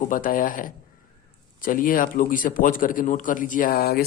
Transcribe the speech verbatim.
को बताया है। चलिए आप लोग इसे पॉज करके नोट कर लीजिए, आगे